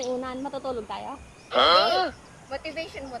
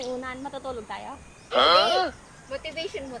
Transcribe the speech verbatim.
Unahan, matutulog tayo? Huh? Motivation mo